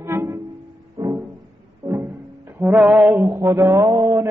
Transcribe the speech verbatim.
تو را خدا